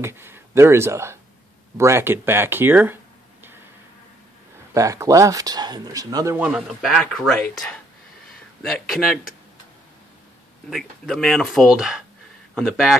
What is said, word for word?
There is a bracket back here, back left, and there's another one on the back right that connect the, the manifold on the back